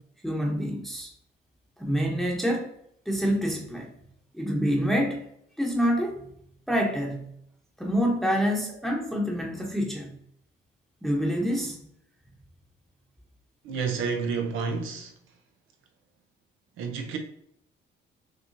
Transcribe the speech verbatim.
human beings. The main nature it is self-discipline. It will be invite, it is not a brighter. The more balance and fulfillment in the future. Do you believe this? Yes, I agree your points. Education